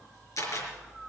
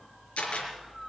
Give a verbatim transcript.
(no speech)